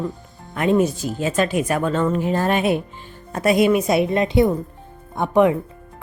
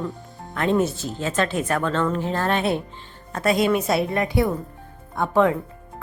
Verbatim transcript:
आणि मिरची याचा ठेचा बनवून घेणार आहे. आता हे मी साईडला ठेवून आपण